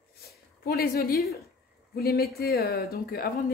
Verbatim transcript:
Pour les olives, vous les mettez euh, donc avant de les